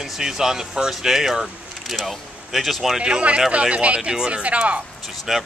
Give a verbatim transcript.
Vacancies on the first day, or you know, they just want to do it whenever they want to do it, or at all. Just never.